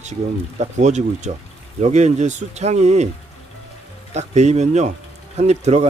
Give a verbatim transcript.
지금 딱 구워지고 있죠. 여기에 이제 숯향이 딱 배이면요, 한입 들어가